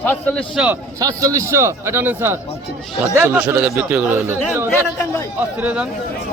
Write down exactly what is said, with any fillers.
সাতচল্লিশশো সাতচল্লিশশো এটা নেন স্যার সাতচল্লিশশো টাকা বিক্রি করে হলো।